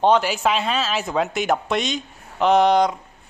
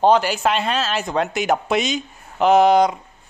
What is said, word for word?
o thì x hai hai i bảy mươi đập pi